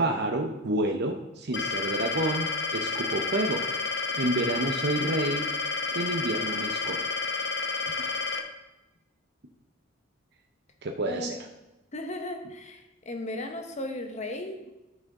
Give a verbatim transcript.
Pájaro, vuelo, sin ser dragón, escupo fuego. En verano soy rey, en invierno me escondo. ¿Qué puede ser? En verano soy rey,